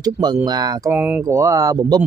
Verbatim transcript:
Chúc mừng con của Bùm Bum.